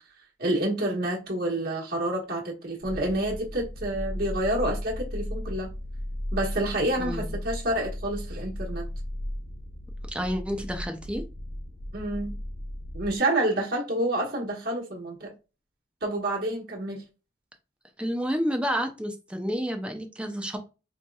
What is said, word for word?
الانترنت والحرارة بتاعة التليفون، لان هي دي بتت بيغيروا اسلاك التليفون كلها. بس الحقيقة انا ما مم. حسيتهاش فرقت خالص في الانترنت. اه يعني انتي دخلتيه؟ مم. مش انا اللي دخلته، هو اصلا دخله في المنطقة. طب وبعدين كملي. المهم بقى قعدت مستنية بقالي كذا شهر